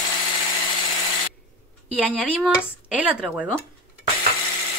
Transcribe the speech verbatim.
Y añadimos el otro huevo.